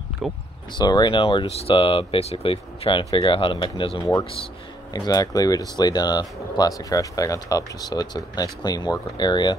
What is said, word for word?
Cool. So right now we're just uh, basically trying to figure out how the mechanism works exactly. We just laid down a plastic trash bag on top just so it's a nice clean work area.